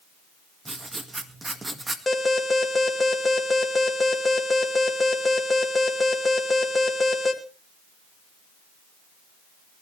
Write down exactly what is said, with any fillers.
(no speech)